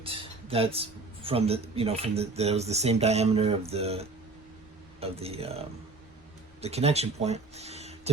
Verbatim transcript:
that's from the you know from the that was the same diameter of the of the um, the connection point.